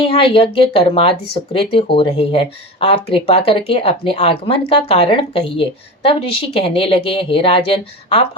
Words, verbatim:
यहाँ यज्ञ कर्मादि सुकृत हो रहे हैं, आप कृपा करके अपने आगमन का कारण कहिए। तब ऋषि कहने लगे, हे राजन, आप